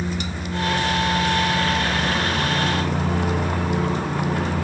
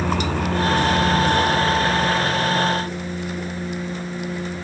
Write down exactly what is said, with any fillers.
(no speech)